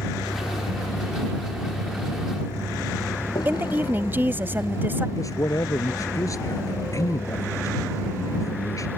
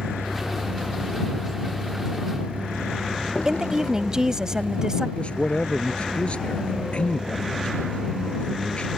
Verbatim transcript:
In the evening, Jesus and the disciples... Just whatever an excuse for anybody.